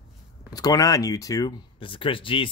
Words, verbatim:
What's going on, YouTube? This is Chris G.